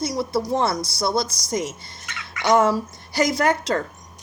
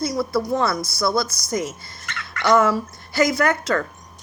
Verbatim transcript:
thing with the one. So let's see. Um, hey, Vector.